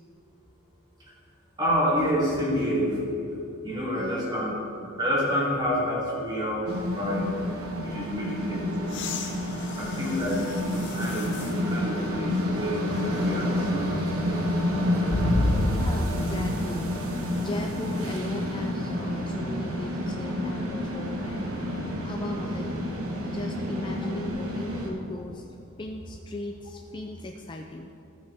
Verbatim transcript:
Ah, yes, again, you know, Rajasthan. Rajasthan has that royal vibe, which is really tempting. I feel like it's the kind of the kind of place where Indians. Yeah, exactly. Jaipur alone has uh, so many places like Amber and Hawa Mahal. Just imagining walking through those pink streets feels exciting.